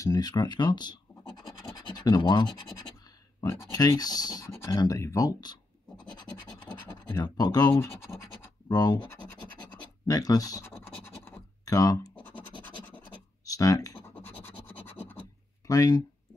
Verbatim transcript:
Some new scratch cards. It's been a while. Right, case and a vault. We have pot gold, roll, necklace, car, stack, plane,